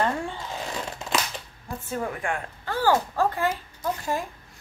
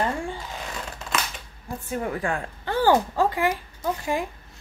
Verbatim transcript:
Let's see what we got. Oh, okay, okay.